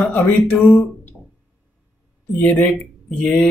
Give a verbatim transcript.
अभी तू ये देख, ये